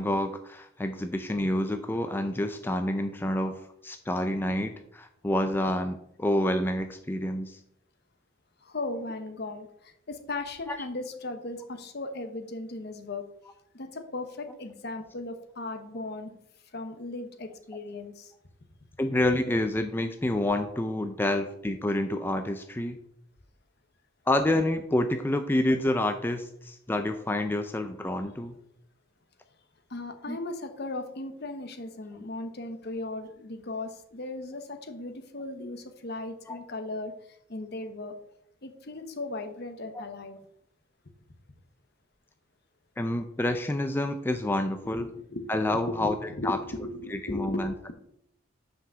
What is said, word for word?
Gogh exhibition years ago, and just standing in front of Starry Night was an overwhelming experience. Oh, Van Gogh. His passion and his struggles are so evident in his work. That's a perfect example of art born from lived experience. It really is. It makes me want to delve deeper into art history. Are there any particular periods or artists that you find yourself drawn to? Uh, I am a sucker of Impressionism, Montaigne, Prior, Degas. There is a, such a beautiful use of lights and color in their work. It feels so vibrant and alive. Impressionism is wonderful. I love how they captured fleeting moments